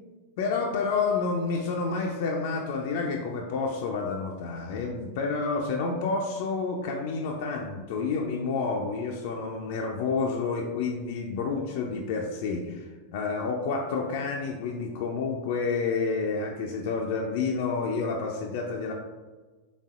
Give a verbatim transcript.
Però, però non mi sono mai fermato, al di là che come posso vado a nuotare, però se non posso cammino tanto, io mi muovo, io sono nervoso e quindi brucio di per sé. Eh, ho quattro cani, quindi comunque anche se c'ho il giardino, io la passeggiata gliela